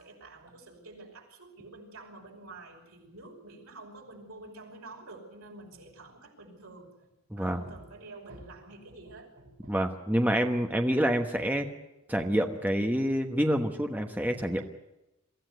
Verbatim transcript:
sẽ tạo một sự chênh lệch áp suất giữa bên trong và bên ngoài, thì nước biển nó không có bên vô bên trong cái nón được, cho nên mình sẽ thở một cách bình thường, Vâng. không cần phải đeo bình lặn hay cái gì hết. Vâng, nhưng mà em em nghĩ là em sẽ trải nghiệm cái vip hơn một chút, là em sẽ trải nghiệm